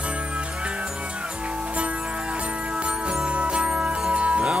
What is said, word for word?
(no speech)